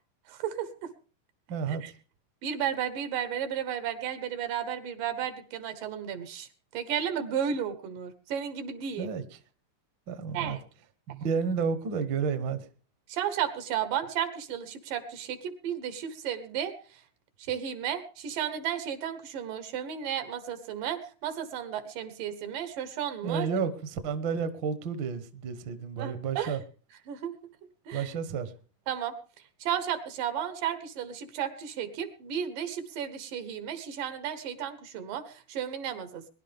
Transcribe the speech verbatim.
Ha, hadi. Bir berber bir berbere bir berber gel beri beraber bir berber dükkanı açalım demiş. Tekerleme böyle okunur. Senin gibi değil. Peki. Tamam hadi. Evet. Diğerini de oku da göreyim hadi. Şavşatlı Şaban, Şarkışlalı Şıpşakçı Şekip, bir de Şıf Sevdi Şehime, Şişhaneden Şeytan Kuşu mu, Şömine Masası mı, Masa sanda şemsiyesi mi, Şoşon E, mu? yok sandalye koltuğu diye, deseydim bari başa. Başa sar. Tamam. Şavşatlı Şaban, Şarkışlalı Şıpşakçı Şekip, bir de Şıp Sevdi Şehime, Şişhaneden Şeytan Kuşu mu, Şömine Masası